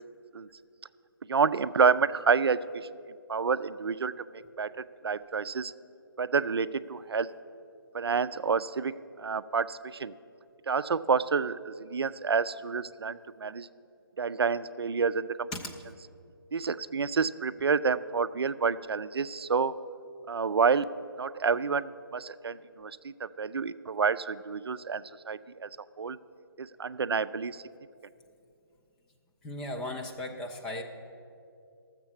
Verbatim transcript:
citizens. Beyond employment, higher education empowers individuals to make better life choices, whether related to health, finance, or civic uh, participation. It also fosters resilience as students learn to manage deadlines, failures, and the competitions. These experiences prepare them for real world challenges. So, uh, while not everyone must attend university, the value it provides to individuals and society as a whole is undeniably significant. Yeah, one aspect of high